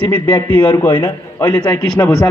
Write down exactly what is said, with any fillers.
सीमित व्यक्तिहरूको होइन, अहिले चाहिँ कृष्ण भुषाल